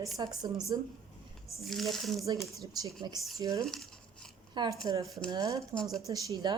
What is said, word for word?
saksımızın sizin yakınınıza getirip çekmek istiyorum. Her tarafını tonza taşıyla